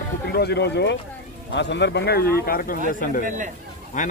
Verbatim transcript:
పుట్టినరోజు ఈరోజు ఆ సందర్భంగా ఈ కార్యక్రమం చేస్తుండే ఆయన